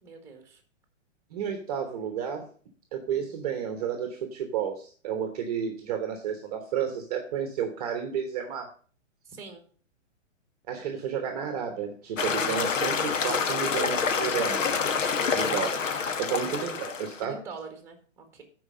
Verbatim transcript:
Meu Deus. Em oitavo lugar, eu conheço bem, é um jogador de futebol. É um, aquele que joga na seleção da França. Você deve conhecer, o Karim Benzema. Sim. Acho que ele foi jogar na Arábia. Tipo, ele ganha cento e quatro milhões por ano. Tô falando tudo em dólares, tá? Em dólares, né? Ok.